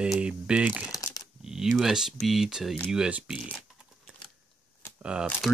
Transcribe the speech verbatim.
a big U S B to U S B. Uh, three